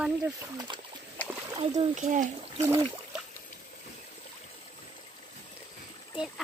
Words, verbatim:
Wonderful. I don't care.